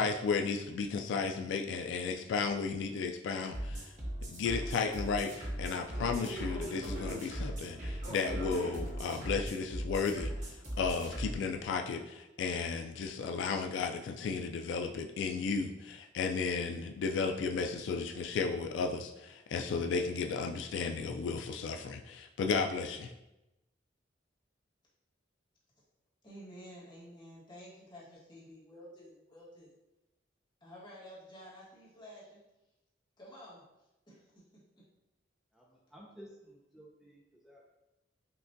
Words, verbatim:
where it needs to be concise and make and, and expound where you need to expound. Get it tight and right, and I promise you that this is going to be something that will uh, bless you. This is worthy of keeping in the pocket and just allowing God to continue to develop it in you, and then develop your message so that you can share it with others and so that they can get the understanding of willful suffering. But God bless you. Amen, amen. Thank you, Pastor Stevie. Will do, will do. All right, Elder John, I see you flashing. Come on. I'm, I'm just going to jump in because I,